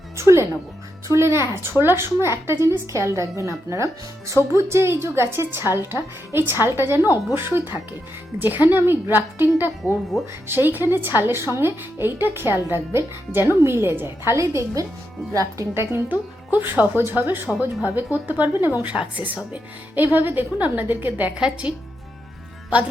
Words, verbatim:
ছুলে নেব। ছুলে নেয় ছোলার সময় একটা জিনিস খেয়াল রাখবেন আপনারা, সবুজ যে এই যে গাছের ছালটা, এই ছালটা যেন অবশ্যই থাকে। যেখানে আমি গ্রাফটিংটা করব সেইখানে ছালের সঙ্গে এইটা খেয়াল রাখবেন যেন মিলে যায়, তাহলেই দেখবেন গ্রাফটিংটা কিন্তু খুব সহজ হবে, সহজভাবে করতে পারবেন এবং সাকসেস হবে। এইভাবে দেখুন আপনাদেরকে দেখাচ্ছি।